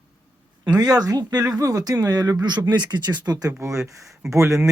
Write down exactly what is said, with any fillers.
Ну я звук не люблю, от іменно я люблю, щоб низькі частоти були, більш